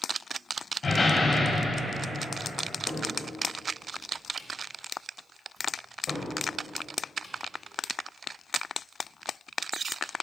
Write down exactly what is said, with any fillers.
(no speech)